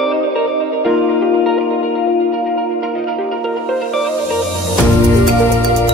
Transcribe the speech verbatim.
(no speech)